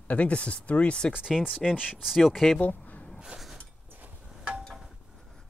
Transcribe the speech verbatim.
I think this is three sixteenths inch steel cable.